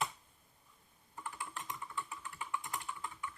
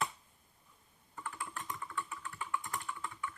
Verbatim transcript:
(no speech)